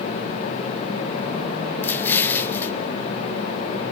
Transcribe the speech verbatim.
(no speech)